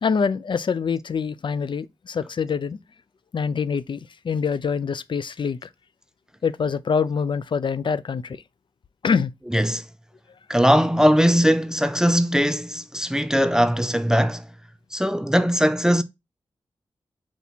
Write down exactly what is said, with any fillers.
And when S L V three finally succeeded in nineteen eighty, India joined the Space League. It was a proud moment for the entire country. Yes, Kalam always said success tastes sweeter after setbacks. So that success